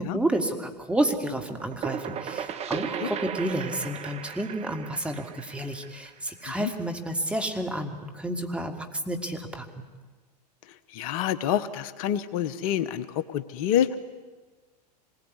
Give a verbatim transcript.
Rudel sogar große Giraffen angreifen. Auch Krokodile sind beim Trinken am Wasserloch gefährlich. Sie greifen manchmal sehr schnell an und können sogar erwachsene Tiere packen. Ja, doch, das kann ich wohl sehen. Ein Krokodil